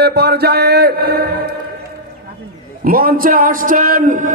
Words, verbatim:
পর্যায়ে মঞ্চে আসছেন